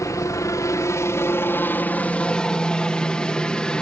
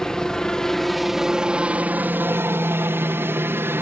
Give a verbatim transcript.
(no speech)